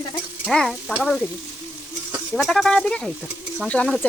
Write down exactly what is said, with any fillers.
হ্যাঁ টাকা বলছি এবার টাকা কার দিকে এই তো মাংস রান্না হচ্ছে